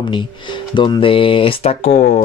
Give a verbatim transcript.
Donde está con